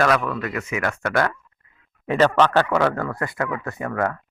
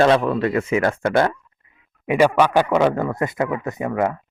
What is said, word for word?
তালা পর্যন্ত গেছে এই রাস্তাটা, এটা পাকা করার জন্য চেষ্টা করতেছি আমরা।